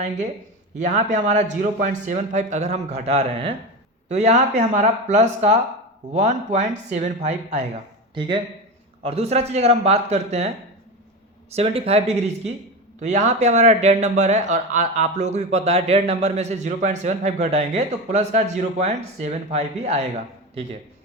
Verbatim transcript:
आएंगे। यहाँ पे हमारा जीरो पॉइंट सेवन फाइव अगर हम घटा रहे हैं तो यहाँ पे हमारा प्लस का वन पॉइंट सेवन फाइव आएगा, ठीक है। और दूसरा चीज़ अगर हम बात करते हैं सेवेंटी फाइव डिग्रीज की, तो यहाँ पे हमारा डेड नंबर है और आ, आप लोगों को भी पता है डेड नंबर में से जीरो पॉइंट सेवन फाइव घटाएंगे तो प्लस का जीरो पॉइंट सेवन फाइव ही आएगा, ठीक है।